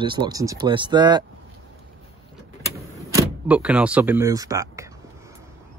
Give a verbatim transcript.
It's locked into place there, but can also be moved back.